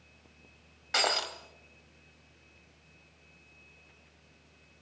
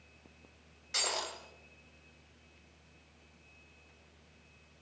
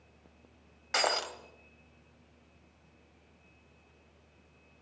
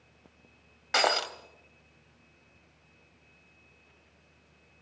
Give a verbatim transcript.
(no speech)